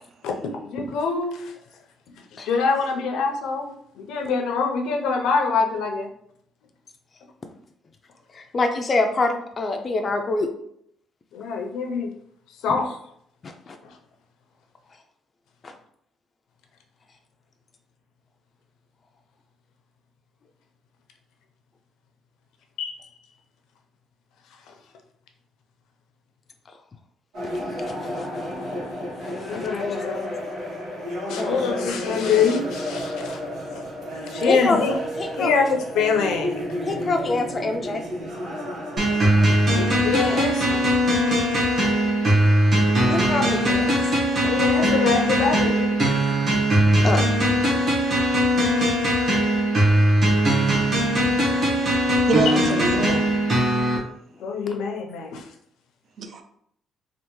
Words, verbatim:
You cool? Do that want to be an asshole? You can't be in the room. You can't come at my wife like that. Like you say, a part of uh, being our group. Yeah, you can't be soft. Yeah, he, he, he got his feeling. He probably answer M J. Yes. He probably is. Oh. He didn't answer me. Oh, you mad, man.